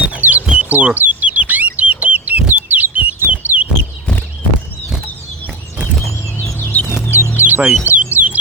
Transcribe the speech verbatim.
four, five,